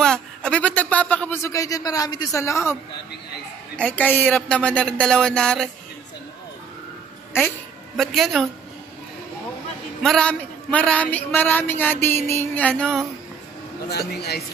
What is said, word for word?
Abi, ba't nagpapakabusog kayo dyan? Marami doon sa loob. Ay, kahirap naman na rin dalawa na rin. Ay, ba't gano'n? Marami, marami, marami nga dining, ano. Maraming ice